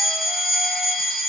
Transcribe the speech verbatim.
(no speech)